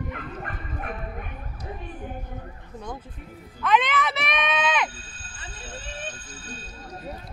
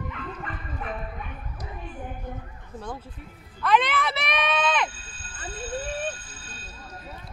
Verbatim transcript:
C'est maintenant que je suis. Allez, Amé!